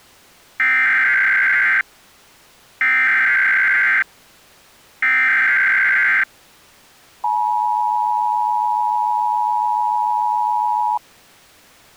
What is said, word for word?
(no speech)